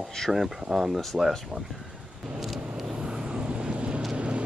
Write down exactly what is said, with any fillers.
shrimp on this last one.